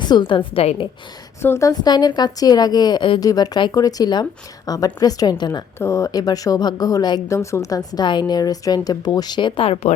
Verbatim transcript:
Sultans ডাইনে। Sultans ডাইনের kacchi এর আগে দুইবার ট্রাই করেছিলাম, বাট রেস্টুরেন্টে না। তো এবার সৌভাগ্য হলো একদম সুলতানস ডাইনের রেস্টুরেন্টে বসে তারপর